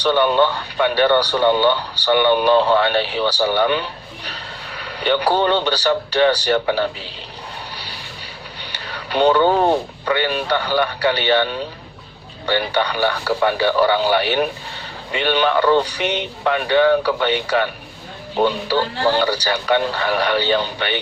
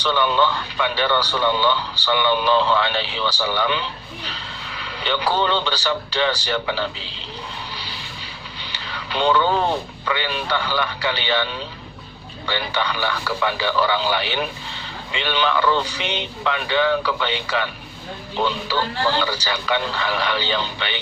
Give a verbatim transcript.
Rasulullah pada Rasulullah sallallahu alaihi wasallam yaqulu bersabda siapa Nabi, muru perintahlah kalian, perintahlah kepada orang lain bil ma'rufi pada kebaikan, untuk mengerjakan hal-hal yang baik.